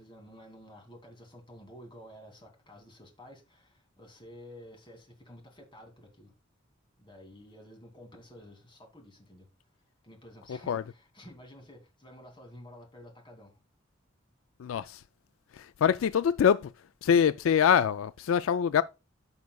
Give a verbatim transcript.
não é numa localização tão boa igual era essa casa dos seus pais, você, você, você fica muito afetado por aquilo. Daí, às vezes, não compensa só por isso, entendeu? Que nem, por exemplo, concordo. Você, imagina você, você vai morar sozinho e morar lá perto do Atacadão. Nossa. Fora que tem todo o trampo. Você, você ah, precisa achar um lugar